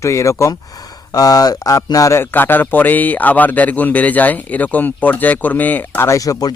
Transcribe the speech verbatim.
এরকম আপনার কাটার পরেই আবার দেড় গুণ বেড়ে যায়, এরকম পর্যায়ক্রমে আড়াইশো পর্যন্ত